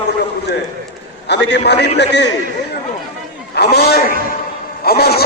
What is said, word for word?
আমি কি মানি নাকি আমার আমার